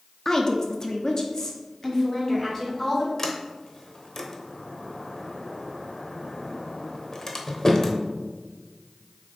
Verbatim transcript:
I did the three witches, and Philander acted all the...